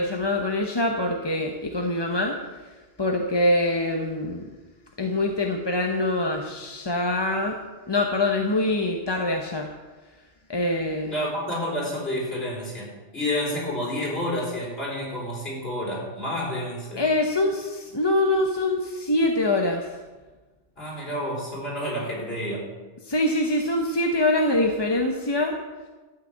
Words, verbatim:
Yo me voy con ella porque, y con mi mamá porque es muy temprano allá. No, perdón, es muy tarde allá. Eh, Claro, ¿cuántas horas son de diferencia? Y deben ser como diez horas y en España hay como cinco horas. Más deben ser. eh, son, s- no, no, son siete horas. Ah, mirá vos, son menos de las que creía. Sí, sí, sí, son siete horas de diferencia.